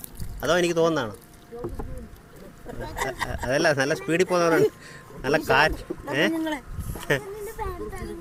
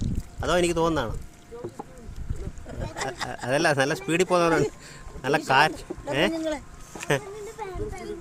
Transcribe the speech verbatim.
അതോ എനിക്ക് തോന്നുന്നതാണോ? അതല്ല, നല്ല സ്പീഡിൽ പോകുന്നവരാണ്. നല്ല കാറ്റ്. ഏ